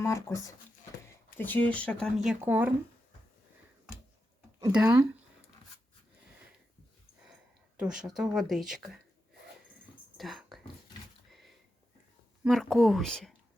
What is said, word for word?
Маркус, ти чуєш, що там є корм? Да? То що, то водичка. Так. Маркуся,